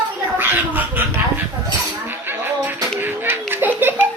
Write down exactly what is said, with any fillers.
Oo.